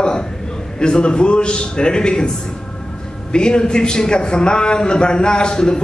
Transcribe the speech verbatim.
There's a levush that everybody can see. Bein und tipshin kat chaman lebarnash to the